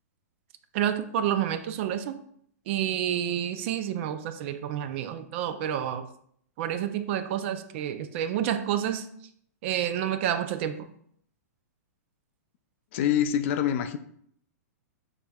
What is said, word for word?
Creo que por los momentos solo eso. Y sí, sí me gusta salir con mis amigos y todo, pero por ese tipo de cosas que estoy en muchas cosas, eh, no me queda mucho tiempo. Sí, sí, claro, me imagino.